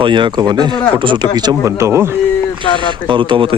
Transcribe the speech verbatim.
यहाँको भने फोटोसोटो खिचौँ भन्त हो। अरू त अब